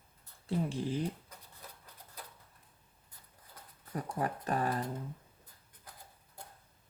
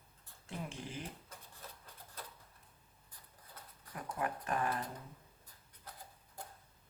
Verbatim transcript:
tinggi, kekuatan